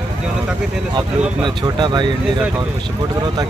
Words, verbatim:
आप लोग अपना छोटा भाई एंडी रखा और सपोर्ट करो ताकि